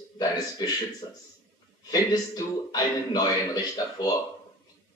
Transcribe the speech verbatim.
deines Beschützers. Findest du einen neuen Richter vor,